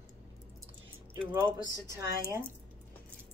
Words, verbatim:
the robe of Sataya,